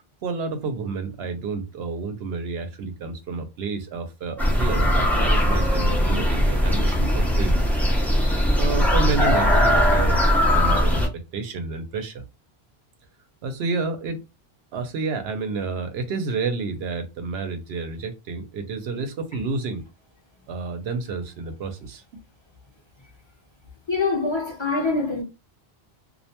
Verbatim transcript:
Well, a lot of argument I don't uh, want to marry actually comes from a place of uh, fear, embarrassment, and humility, and it's not crazy. Uh, for many, marriage is uh, about expectation and pressure. Uh, so yeah, it. Uh, so yeah, I mean, uh, it is rarely that the marriage they are rejecting. It is the risk of losing uh, themselves in the process. You know what's ironical?